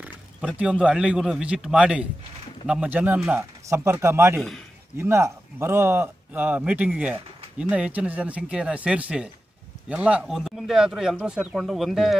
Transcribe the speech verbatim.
ಪ್ರತಿಯೊಂದು ಹಳ್ಳಿಗೂ ವಿಸಿಟ್ ಮಾಡಿ ನಮ್ಮ ಜನರನ್ನ ಸಂಪರ್ಕ ಮಾಡಿ ಇನ್ನು ಬರೋ ಮೀಟಿಂಗಿಗೆ ಇನ್ನೂ ಹೆಚ್ಚಿನ ಜನಸಂಖ್ಯೆಯನ್ನು ಸೇರಿಸಿ ಎಲ್ಲ ಒಂದು ಮುಂದೆ ಆದರೂ ಎಲ್ಲರೂ ಸೇರಿಕೊಂಡು ಒಂದೇ